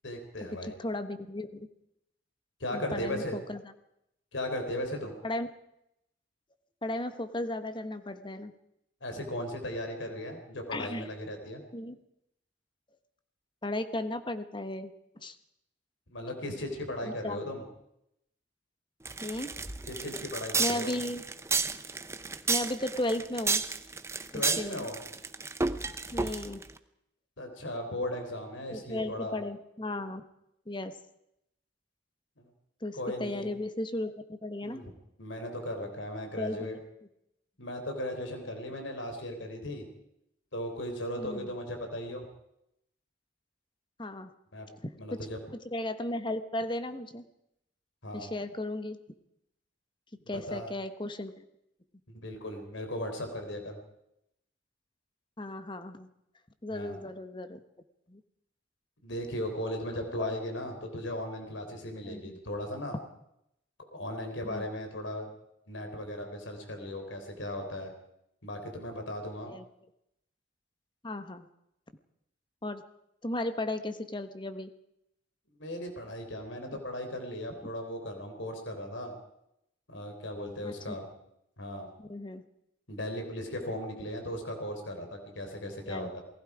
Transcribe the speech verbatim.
देखते हैं क्योंकि भाई। थोड़ा बिजी हूँ। क्या थोड़ा करती है पढ़ाई में वैसे? फोकस ज्यादा। क्या करती है वैसे तुम? पढ़ाई में पढ़ाई में फोकस ज्यादा करना पड़ता है ना। ऐसी कौन सी तैयारी कर रही है जो पढ़ाई में लगी रहती है? हम्म, पढ़ाई करना पड़ता है। मतलब किस चीज की पढ़ाई और कर रहे क्या। हो तुम? हम्म किस चीज की पढ़ाई कर मैं रहे अभी हो? मैं अभी तो ट्वेल्थ में हूँ। इसके ट्वेल्थ में लिए। हो? हम्म अच्छा, बोर्ड एग्जाम है तो इसलिए ट्वेल्थ की थोड़ा। पढ़ाई। हाँ। यस। तो इसकी कोई तैयारी नहीं। अभी से शुरू करनी पड़ेगी ना। हम्म, मैंने तो कर रखा है, मैं ट्वेल्थ ग्रेजुएट। में। मैं तो ग्रेजुएशन कर ली, मैंने लास्ट ईयर करी थी। तो कोई ज़रूरत होगी हम्म तो मुझे पता ही हो। हाँ। मैं मतलब कुछ तुझे। कुछ रहेगा तो मैं हेल्प कर देना मुझे। मैं हाँ। शेयर करूंगी कि कैसा बता। क्या है क्वेश्चन। बिल्कुल, मेरे को व्हाट्सअप कर दिया कर। हाँ हाँ हाँ। जरूर हाँ। जरूर जरूर। देखियो, कॉलेज में जब तू आएगी ना तो तुझे ऑनलाइन क्लासेस ही मिलेगी, हम्म तो थोड़ा सा ना ऑनलाइन के बारे में थोड़ा नेट वगैरह पे सर्च कर लियो कैसे क्या होता है। बाकी तो मैं बता दूंगा। यस। हाँ हाँ। और तुम्हारी पढ़ाई कैसी चल रही है अभी। मेरी पढ़ाई क्या, मैंने तो पढ़ाई कर ली है, अब थोड़ा वो कर रहा हूँ, कोर्स कर रहा था। अ, क्या बोलते हैं अच्छा। उसका? हाँ। हम्म हम्म। दिल्ली पुलिस के फॉर्म निकले हैं तो उसका कोर्स कर रहा था कि कैसे कैसे क्या होता है।